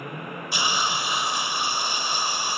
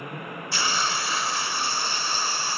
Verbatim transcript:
(no speech)